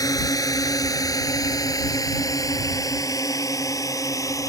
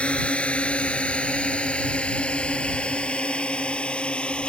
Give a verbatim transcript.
(no speech)